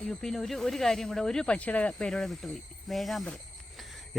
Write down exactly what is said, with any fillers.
പിന്നെ ഒരു ഒരു കാര്യം കൂടെ, ഒരു പക്ഷിയുടെ പേരോടെ വിട്ടുപോയി, വേഴാമ്പൽ.